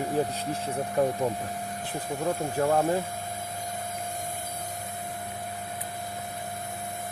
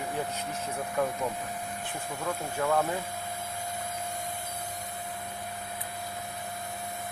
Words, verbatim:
Jakieś liście zatkały pompę. Z powrotem działamy.